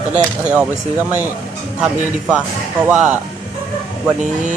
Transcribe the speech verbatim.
ตอนแรกเคยออกไปซื้อก็ไม่ทำเองดีกว่าเพราะว่าวันนี้